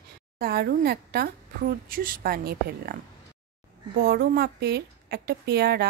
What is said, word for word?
দারুণ একটা fruit juice বানিয়ে ফেললাম। বড় মাপের একটা পেয়ারা